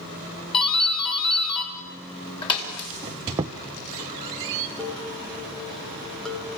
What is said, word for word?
(no speech)